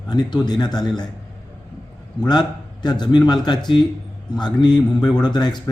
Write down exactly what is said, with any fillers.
आणि तो देण्यात आलेला आहे. मुळात त्या जमीन मालकाची मागणी मुंबई वडोदरा एक्सप्रेस